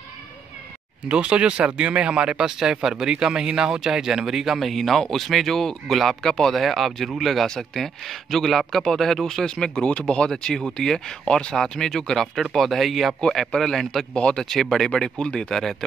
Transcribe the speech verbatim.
दोस्तों जो सर्दियों में हमारे पास चाहे फरवरी का महीना हो चाहे जनवरी का महीना हो, उसमें जो गुलाब का पौधा है आप ज़रूर लगा सकते हैं। जो गुलाब का पौधा है दोस्तों इसमें ग्रोथ बहुत अच्छी होती है और साथ में जो ग्राफ्टेड पौधा है ये आपको अप्रैल एंड तक बहुत अच्छे बड़े बड़े फूल देता रहता है।